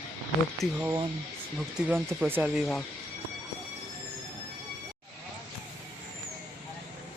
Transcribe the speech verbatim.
ভক্তি ভবন ভক্তিগ্রন্থ প্রচার বিভাগ।